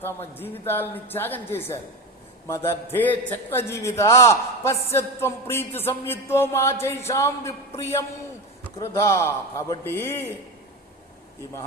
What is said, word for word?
తమ జీవితాలని త్యాగం చేశారు. మదర్థే చక్ర జీవిత పశ్యత్వం ప్రీతి సంయుక్తో మా చైషాం విప్రియం కృధా. కాబట్టి ఈ మహా